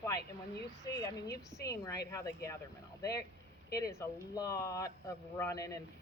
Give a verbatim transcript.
flight. And when you see, I mean, you've seen, right, how they gather them and all. There, it is a lot of running and